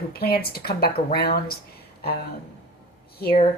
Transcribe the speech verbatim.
who plans to come back around um, here